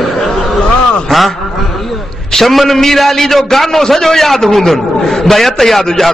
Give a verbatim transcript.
हाँ शमन मीराली जो गानो सजो याद हूंदो भाई अत याद